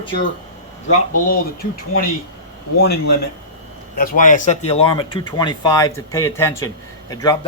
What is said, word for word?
Drop below the two twenty warning limit. That's why I set the alarm at two twenty-five to pay attention. It dropped